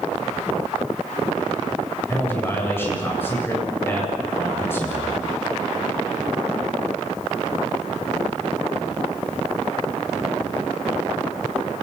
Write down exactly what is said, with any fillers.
Penalty violation, top secret, theft, wrong consent.